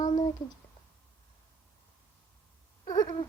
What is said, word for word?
Almaya gidiyorum.